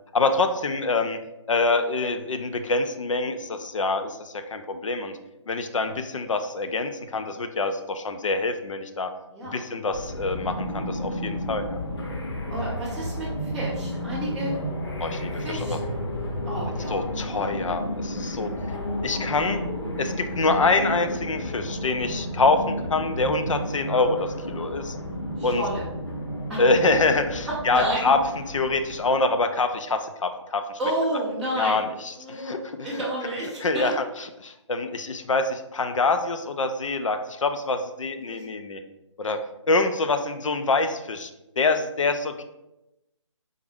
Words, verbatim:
Aber trotzdem, ähm, äh, in begrenzten Mengen ist das ja ist das ja kein Problem. Und wenn ich da 'n bisschen was ergänzen kann, das wird ja s doch schon sehr helfen, wenn ich da 'n Ja. bisschen was, äh, machen kann, das auf jeden Fall, ja. Oh, was ist mit Fisch? Einige Oh, ich liebe Fisch, Fisch aber oh ist so ja. teuer. Es ist so ich kann es gibt nur einen einzigen Fisch, den ich kaufen kann, der unter zehn Euro das Kilo ist. Und, Scholle. ja, Nein. Karpfen theoretisch auch noch, aber Karpfen ich hasse Karpfen. Karpfen schmeckt Oh, einfach nein. gar nicht. Ich auch nicht. Ja, ähm, ich ich weiß nicht, Pangasius oder Seelachs. Ich glaube, es war See ne, ne, ne. Oder irgend so was in so 'n Weißfisch. Der ist der ist ok